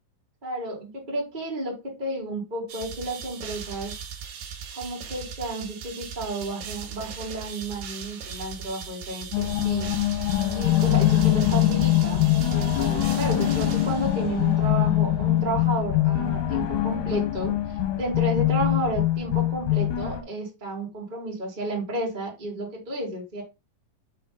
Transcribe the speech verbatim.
Claro, yo creo que lo que te digo un poco es que las empresas como que se han justificado bajo, bajo la imagen de influencer, bajo esa que, que pues a ellos se les facilita. Entonces, claro, yo creo que cuando tienen un trabajo, un trabajador a tiempo completo, dentro de ese trabajador a tiempo completo está un compromiso hacia la empresa y es lo que tú dices,